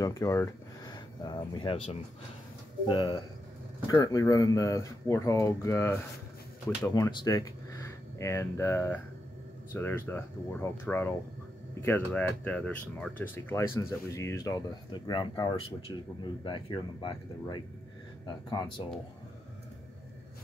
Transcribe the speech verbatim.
junkyard. Um, we have some, the currently running the Warthog uh, with the Hornet stick, and uh, so there's the, the Warthog throttle. Because of that, uh, there's some artistic license that was used. All the, the ground power switches were moved back here in the back of the right uh, console.